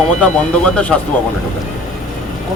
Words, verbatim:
মমতা বন্দ্যোপাধ্যায় স্বাস্থ্য ভবনে ঢোকেন।